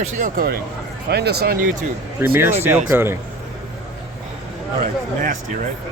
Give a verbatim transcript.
Seal Coating. Find us on YouTube. Premier Seal Coating. All right, nasty, right?